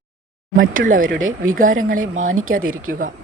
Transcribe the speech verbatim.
മറ്റുള്ളവരുടെ വികാരങ്ങളെ മാനിക്കാതിരിക്കുക.